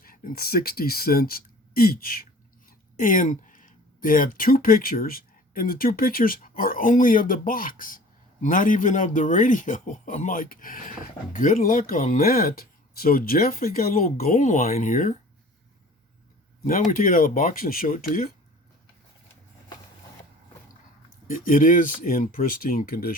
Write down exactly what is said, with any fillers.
and sixty cents each. And they have two pictures, and the two pictures are only of the box, not even of the radio. I'm like, good luck on that. So Jeff, we got a little gold line here. Now we take it out of the box and show it to you. It is in pristine condition.